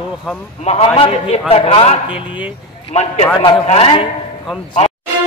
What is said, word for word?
तो हम मोहम्मद के लिए मन के समझाएं हम